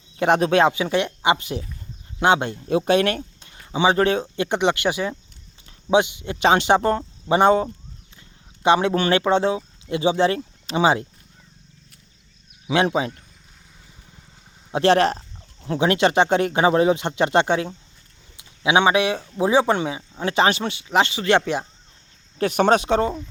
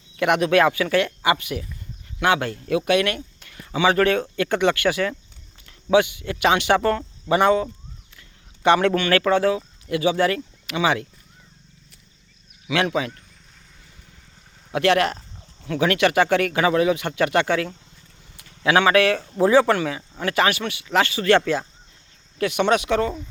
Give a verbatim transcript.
કે રાજુભાઈ આપશે ને કહીએ આપશે, ના ભાઈ એવું કંઈ નહીં. અમારી જોડે એક જ લક્ષ્ય છે, બસ એક ચાન્સ આપો, બનાવો, કામની બૂમ નહીં પડવા દો, એ જવાબદારી અમારી. Main point. અત્યારે હું ઘણી ચર્ચા કરી, ઘણા વડીલો સાથે ચર્ચા કરી, એના માટે બોલ્યો પણ મેં, અને ચાન્સ પણ લાસ્ટ સુધી આપ્યા કે સમરસ કરો,